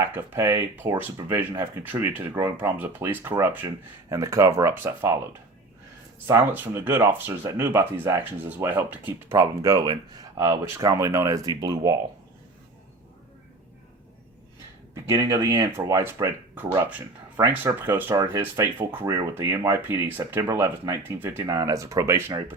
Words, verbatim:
lack of pay, poor supervision have contributed to the growing problems of police corruption and the cover-ups that followed. Silence from the good officers that knew about these actions is what helped to keep the problem going, uh, which is commonly known as the Blue Wall. Beginning of the end for widespread corruption. Frank Serpico started his fateful career with the N Y P D September eleventh, nineteen fifty-nine as a probationary patrolman.